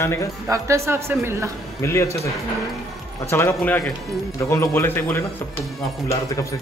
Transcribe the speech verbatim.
आने का डॉक्टर साहब से मिलना मिल ली अच्छे से। अच्छा लगा पुणे आके? जब हम लोग बोले सही बोले ना सबको, आपको बुला रहे थे कब से।